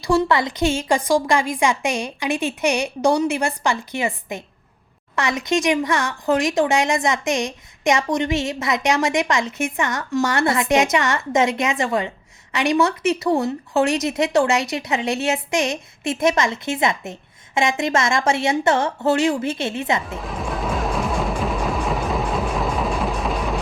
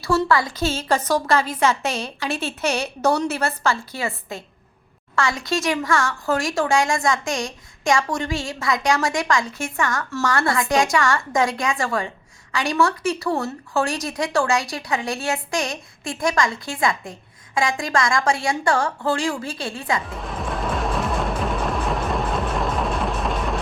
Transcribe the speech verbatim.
इथून पालखी कसोब गावी जाते आणि तिथे दोन दिवस पालखी असते. पालखी जेव्हा होळी तोडायला जाते त्यापूर्वी भाट्यामध्ये पालखीचा मान भाट्याच्या दर्ग्याजवळ आणि मग तिथून होळी जिथे तोडायची ठरलेली असते तिथे पालखी जाते. रात्री बारापर्यंत होळी उभी केली जाते.